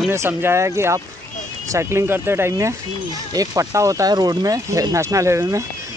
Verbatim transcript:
हमने समझाया कि आप साइकिलिंग करते टाइम में एक पट्टा होता है रोड में, नेशनल हाईवे में,